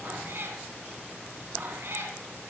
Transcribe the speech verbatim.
(no speech)